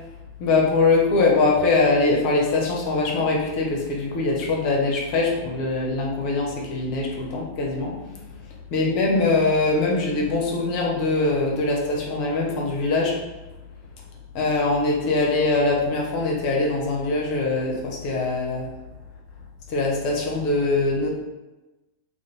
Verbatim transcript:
Bah pour le coup, ouais, bon après, euh, les, enfin, les stations sont vachement réputées parce que du coup, il y a toujours de la neige fraîche. Bon, le- l'inconvénient, c'est qu'il neige tout le temps, quasiment. Mais même, euh, même j'ai des bons souvenirs de, de la station en elle-même, enfin du village. Euh, on était allé, euh, la première fois, on était allé dans un village, euh, enfin, c'était à- c'était la station de